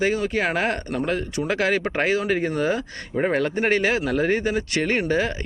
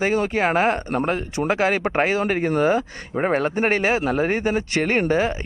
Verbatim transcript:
പുറത്തേക്ക് നോക്കിയാണ് നമ്മുടെ ചൂണ്ടക്കാർ ഇപ്പോൾ ട്രൈ ചെയ്തുകൊണ്ടിരിക്കുന്നത്. ഇവിടെ വെള്ളത്തിൻ്റെ അടിയിൽ നല്ല രീതിയിൽ തന്നെ ചെളിയുണ്ട്.